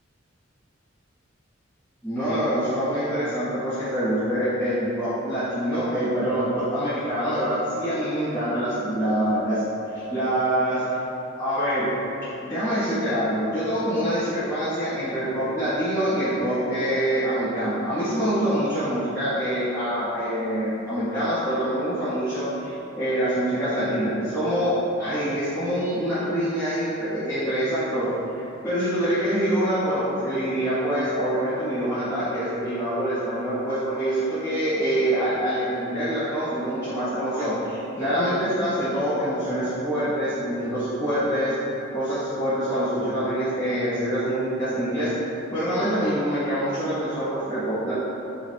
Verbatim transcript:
No, suena muy interesante pues que te guste el rock latino, eh, perdón, el rock americano, de verdad que sí, a mí me encantan las, la- las, las, a ver, déjame decirte algo, yo tengo como una discrepancia entre el rock latino y el rock eh, americano. A mí sí me gusta mucho la música eh, a- eh, americanas, pero también me gustan mucho eh, las músicas latinas. Es como, ay, es como un- una riña ahí entre, entre esas dos. Pero si tuviera que elegir una, bueno, pues elegiría pues obviamente mi idioma natal, que es que yo hablo el español, pues porque yo siento que eh, al, al entender las dos siento mucho más emoción. Claramente está, siento emociones fuertes, sentimientos fuertes, cosas fuertes cuando escucho también es, eh, ciertas músicas en inglés, pero realmente a mí me llama mucho la atención pues el rock latino.